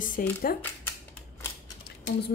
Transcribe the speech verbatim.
receita. Vamos